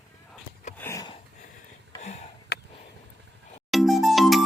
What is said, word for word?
(no speech)